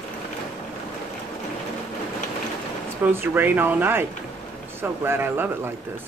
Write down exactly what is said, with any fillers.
It's supposed to rain all night. So glad I love it like this.